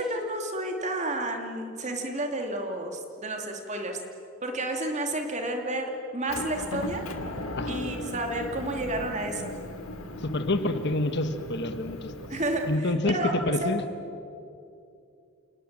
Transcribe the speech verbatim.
yo no soy tan sensible de los, de los spoilers, porque a veces me hacen querer ver más la historia y saber cómo llegaron a eso. Super cool, porque tengo muchos spoilers de muchas cosas. Entonces, ¿qué te parece?